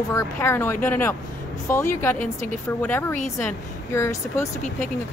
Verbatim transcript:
over paranoid. No, no, no. Follow your gut instinct. If for whatever reason you're supposed to be picking a